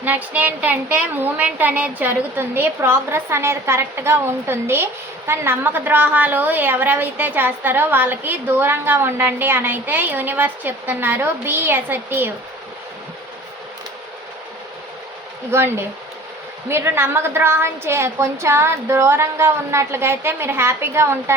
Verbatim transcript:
Next ఏంటంటే moment అనేది జరుగుతుంది, ప్రోగ్రెస్ అనేది కరెక్ట్గా ఉంటుంది. కానీ నమ్మక ద్రోహాలు ఎవరైతే చేస్తారో వాళ్ళకి దూరంగా ఉండండి అని అయితే యూనివర్స్ చెప్తున్నారు. Be assertive. ఇగోండి, మీరు నమ్మక ద్రోహం చే కొంచెం దూరంగా ఉన్నట్లుగా అయితే మీరు హ్యాపీగా ఉంటారు.